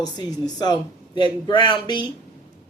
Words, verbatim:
seasoning. So that ground beef,